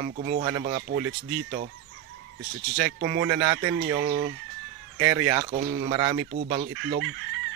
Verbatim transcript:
kumuha ng mga pullets dito. So, check po muna natin yung area kung marami po bang itlog